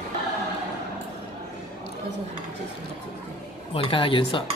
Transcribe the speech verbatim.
哦，你看它颜色。